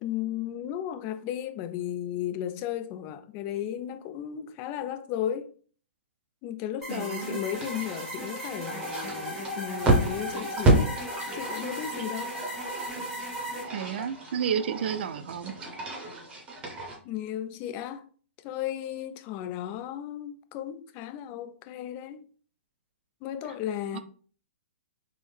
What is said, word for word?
Ừm, lúc mà gặp đi, bởi vì luật chơi của cái đấy nó cũng khá là rắc rối. Ừm, cái lúc đầu chị mới tìm hiểu chị cũng phải nhờ người yêu chị chỉ ấy, chị cũng đâu biết gì đâu. Thế á? Thế người yêu chị chơi giỏi không? Người yêu chị á, chơi trò đó cũng khá là ok đấy. Mỗi tội là